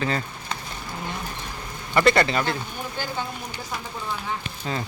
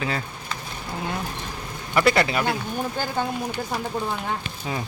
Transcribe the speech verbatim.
அப்படியே காட்டுங்க அப்படியே மூணு பேர் இருக்காங்க மூணு பேர் சண்டை போடுவாங்க